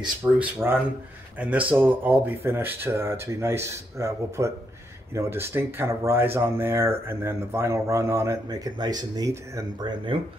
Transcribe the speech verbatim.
spruce run, and this will all be finished uh, to be nice. Uh, we'll put, you know, a distinct kind of rise on there, and then the vinyl run on it, make it nice and neat and brand new.